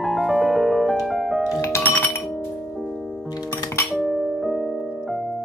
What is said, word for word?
(no speech)